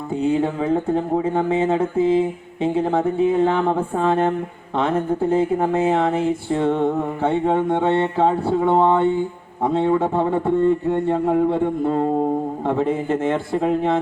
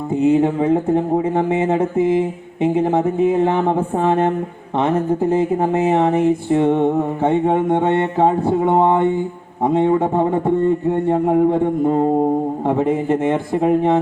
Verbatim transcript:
തീയിലും വെള്ളത്തിലും കൂടി നമ്മെ നടത്തി. എങ്കിലും അതിൻ്റെ എല്ലാം അവസാനം ആനന്ദത്തിലേക്ക് നമ്മെ ആനയിച്ചു. കൈകൾ നിറയെ കാഴ്ചകളുമായി അങ്ങയുടെ ഭവനത്തിലേക്ക് ഞങ്ങൾ വരുന്നു. അവിടെ എൻ്റെ നേർച്ചകൾ ഞാൻ